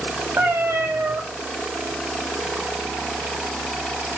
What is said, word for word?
(no speech)